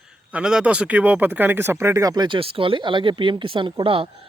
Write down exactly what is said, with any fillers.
అన్నదాత సుఖీభావ పథకానికి సపరేట్గా అప్లై చేసుకోవాలి. అలాగే పీఎం కిసాన్ కూడా